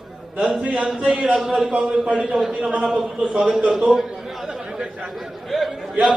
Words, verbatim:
धनश्री यांचंही राष्ट्रवादी काँग्रेस पार्टीच्या वतीनं मनापासून स्वागत करतो।